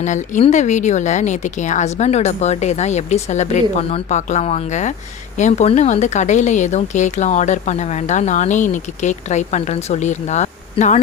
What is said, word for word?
இந்த வீடியோவில் நேற்றுக்கு என் ஹஸ்பண்டோட பர்த்டே தான் எப்படி செலிப்ரேட் பண்ணோன்னு பார்க்கலாம் வாங்க. என் பொண்ணு வந்து கடையில் எதுவும் கேக்லாம் ஆர்டர் பண்ண வேண்டாம், நானே இன்றைக்கி கேக் ட்ரை பண்ணுறேன்னு சொல்லியிருந்தா. நானும்